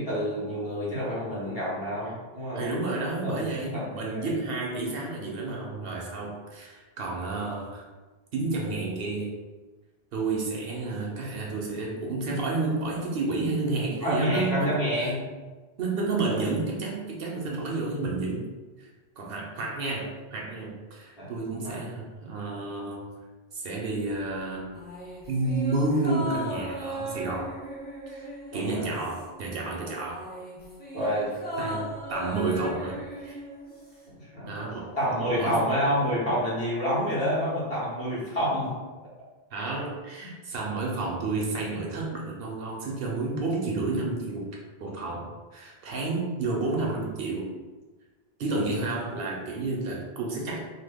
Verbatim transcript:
từ nhiều người chứ đâu phải một mình Vĩ Đồng đâu, đúng Thì không? đúng rồi đó, bởi Ừ. vậy mình giúp hai tỷ sáu là nhiều lắm không, rồi sau còn uh, chín trăm ngàn kia tôi sẽ ờ, có thể là tôi sẽ cũng sẽ bỏ bỏ cái chi quỹ hay ngân hàng hay Bao gì nhiêu đó ngàn? thôi, năm trăm ngàn? nó nó, nó bền vững, chắc chắn chắc chắn tôi sẽ bỏ vô cái bền vững. Còn hoặc hoặc nha, hoặc nha À, tôi cũng hoặc. sẽ ờ, sẽ đi ờ, I feel mướn mướn một căn nhà ở Sài Gòn, kiểu nhà trọ, Ồ, nhà trọ nhà trọ I feel rồi. tầm tầm mười phòng á. Đó, Tầm mười mỗi phòng phải không? Mười phòng là nhiều lắm rồi đó, nói mà tầm mười phòng. đó, xong mỗi phòng tôi xây nội thất đồ ngon ngon sức cho mướn bốn triệu rưỡi năm triệu một, một phòng, tháng vô bốn năm năm triệu. Chỉ cần vậy thôi không là kiểu như là cô sẽ chắc